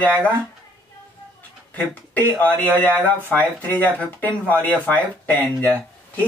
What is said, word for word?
जाएगा फिफ्टी और ये हो जाएगा फाइव थ्री जा फिफ्टीन और ये फाइव टेन जा।